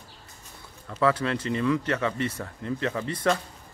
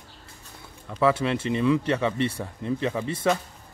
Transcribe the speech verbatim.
Apartment ni mpya kabisa, ni mpya kabisa.